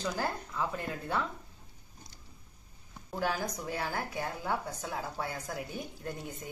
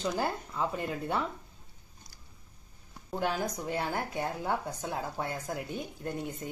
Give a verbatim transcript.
சொன்ன ஆஃப் பண்ணிட வேண்டியதான். சூடான சுவையான கேரளா ஸ்பெஷல் அடை பாயாசம் ரெடி. இதை நீங்க